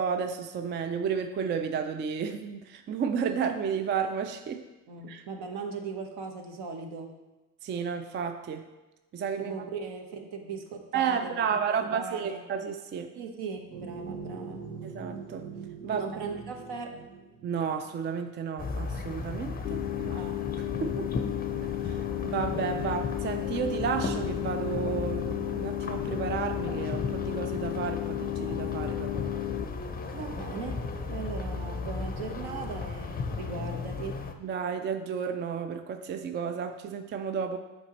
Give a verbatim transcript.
adesso sto meglio, pure per quello ho evitato di bombardarmi di farmaci. Mm, vabbè, mangiati qualcosa di solido, Sì, no, infatti. Mi sa che mi tipo fa... pri- fette Eh, biscottate, brava, fette roba secca, sì, sode. sì. Sì, sì, brava, brava. Esatto. Non Vabbè. prendi caffè? No, assolutamente no, assolutamente no. Vabbè, va. Senti, io ti lascio che vado un attimo a prepararmi, che ho un po' di cose da fare, un po' di giri da fare dopo. Va bene, e allora buona giornata e riguardati. Dai, ti aggiorno per qualsiasi cosa. Ci sentiamo dopo.